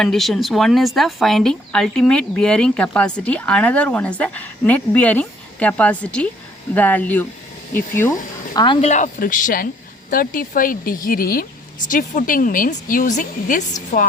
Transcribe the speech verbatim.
conditions. One is the finding ultimate bearing capacity, another one is the net bearing capacity value. If you angle of friction thirty-five degree, stiff footing means using this form.